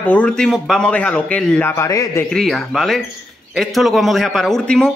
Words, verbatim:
Por último vamos a dejar lo que es la pared de cría, ¿vale? Esto lo vamos a dejar para último.